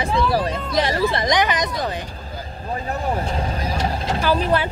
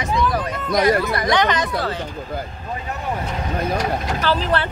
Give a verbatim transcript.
Let's go. No, yeah, Learn how to go. No, you don't know it. No, you don't know. How me one